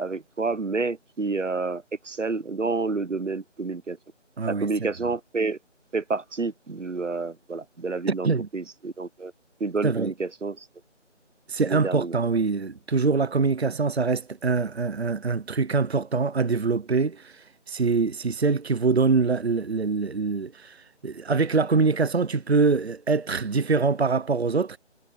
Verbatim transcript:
avec toi, mais qui euh, excelle dans le domaine communication. Ah, la oui, communication fait, fait partie de, euh, voilà, de la vie de l'entreprise. Et donc, euh, une bonne communication, c'est C'est important, oui. Toujours la communication, ça reste un, un- un- un truc important à développer. C'est c'est celle qui vous donne la- le- le- le- le- avec la communication, tu peux être différent par rapport aux autres.